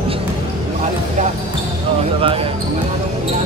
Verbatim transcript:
Ayos ka. Oo, sa bagay.